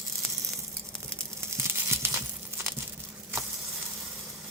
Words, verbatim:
(no speech)